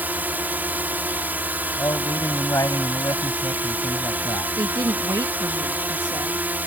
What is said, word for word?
Oh, reading and writing and arithmetic and things like that. They didn't wait for me, he said.